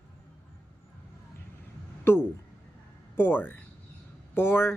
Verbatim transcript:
two, four, four,